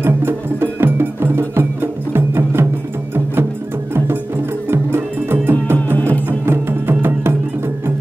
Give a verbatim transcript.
(no speech)